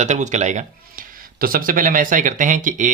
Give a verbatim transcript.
चतुर्भुज कहलाएगा। तो सबसे पहले हम ऐसा ही करते हैं कि ए